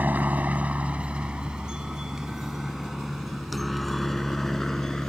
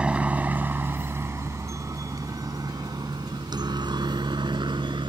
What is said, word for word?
(no speech)